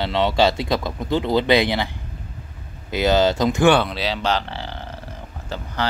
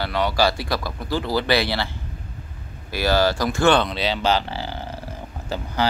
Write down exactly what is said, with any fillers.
Nó cả tích hợp cả Bluetooth u ét bê như này. Thì uh, thông thường thì em bán uh, khoảng tầm hai